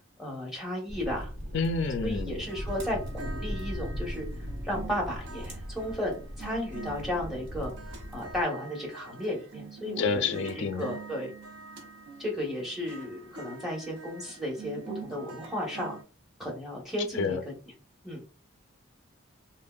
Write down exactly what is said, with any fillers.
呃，差异吧。所以嗯。也是说在鼓励一种就是让爸爸也充分参与到这样的一个，呃，带娃的这个行列里面，所以我觉得这是一这定的。个对，这个也是可能在一些公司的一些不同的文化上，可能要贴近的一是。个点，嗯。